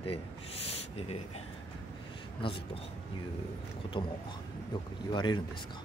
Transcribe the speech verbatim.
で、えー、なぜということもよく言われるんですが、